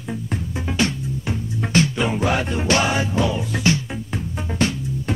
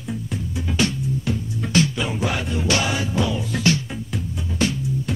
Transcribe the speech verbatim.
Don't ride the white horse.